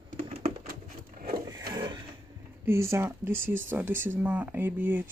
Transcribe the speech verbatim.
These are this is uh, this is my A B H